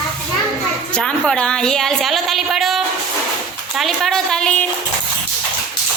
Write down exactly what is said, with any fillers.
જામફળ. હા એ હાલ. ચાલો તાલી પાડો, તાલી પાડો, તાલી.